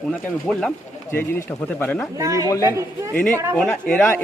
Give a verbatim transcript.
ওনাকে আমি বললাম যে এই জিনিসটা হতে পারে না, ইনি বললেন ইনি ওনা এরা